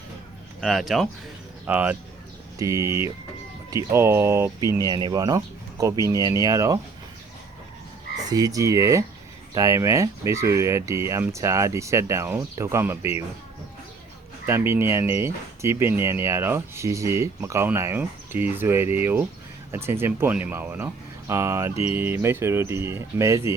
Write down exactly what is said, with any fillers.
အဲ့ဒါကြောင့်အာဒီဒီ opinion တွေပေါ့နော် opinion တွေကတော့ဈေးကြီးတယ်ဒါပေမဲ့မိတ်ဆွေတွေရဲ့ဒီ amateur ဒီ shut down ကိုဒုက္ခမပေးဘူးတန်ပီနီယန်တွေကြီးပင်နီယန်တွေကတော့ရှည်ရှည်မကောင်းနိုင်ဘူးဒီဇွဲတွေကိုအချင်းချင်းပွတ်နေမှာပေါ့နော်အာဒီမိတ်ဆွေတို့ဒီအမဲစီ